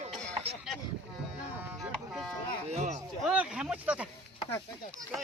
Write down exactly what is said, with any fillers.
어, 해먹지도 돼.